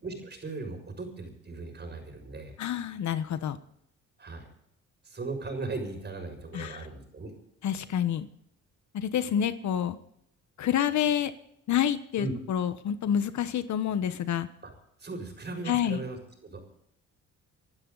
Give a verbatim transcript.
むしろ人よりも劣ってるっていうふうに考えてるんで。ああ、なるほど。はい。その考えに至らないところがあるんですよね。確かに。あれですね、こう、比べないっていうとこうん。ろ、ほんと難しいと思うんですが。あ、そうです。比べますはい。比べます。ほんと。